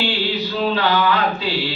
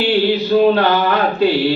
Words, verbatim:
सुनाते